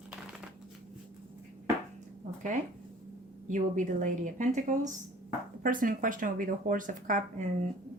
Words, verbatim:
Okay, you will be the Lady of Pentacles. The person in question will be the Horse of Cups, and